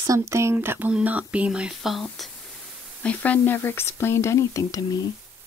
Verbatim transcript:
Something that will not be my fault. My friend never explained anything to me.